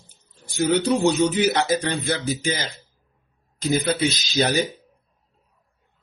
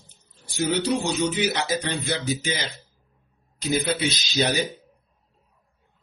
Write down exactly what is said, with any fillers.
se retrouve aujourd'hui à être un ver de terre qui ne fait que chialer,